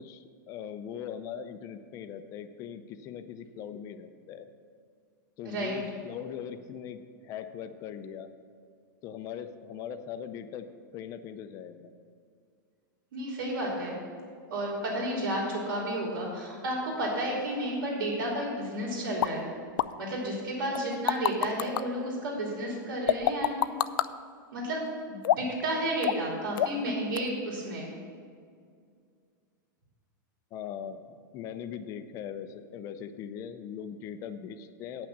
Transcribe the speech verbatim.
अ, वो हमारा इंटरनेट पे ही रहता है, कहीं किसी न किसी क्लाउड में ही रहता है। तो वो राइट। क्लाउड अगर किसी ने हैक वैक कर लिया, तो हमारे हमारा सारा डेटा कहीं न कहीं तो जाएगा। नहीं, सही बात है। और पता नहीं जा चुका भी होगा। और आपको पता है कि नहीं, बट डेटा का एक बिज़नेस चल रहा है। मतलब जिसके पास जितना डेटा है वो लोग उसका बिज़नेस कर रहे हैं एंड मतलब बिकता है डेटा काफ़ी महँगे उसमें। हाँ, मैंने भी देखा है वैसे वैसी चीज़ें, लोग डेटा बेचते हैं